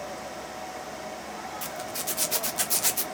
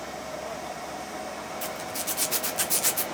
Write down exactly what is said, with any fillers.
(no speech)